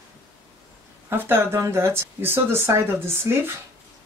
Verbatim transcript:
After I've done that, you sew the side of the sleeve